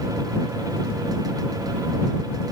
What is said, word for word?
(no speech)